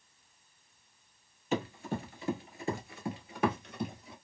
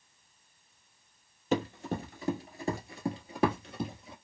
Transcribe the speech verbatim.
(no speech)